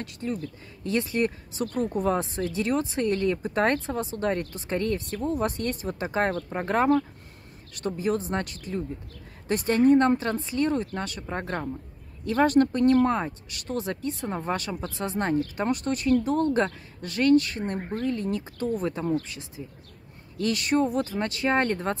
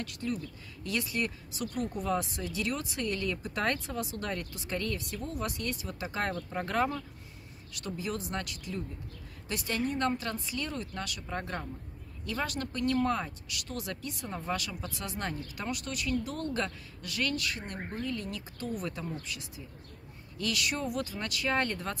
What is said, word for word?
значит любит. Если супруг у вас дерется или пытается вас ударить, то, скорее всего, у вас есть вот такая вот программа, что бьет, значит любит. То есть они нам транслируют наши программы. И важно понимать, что записано в вашем подсознании, потому что очень долго женщины были никто в этом обществе. И еще вот в начале двадцатого